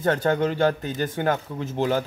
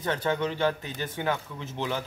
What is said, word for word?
चर्चा करूं जहाँ तेजस्वी ने आपको कुछ बोला था।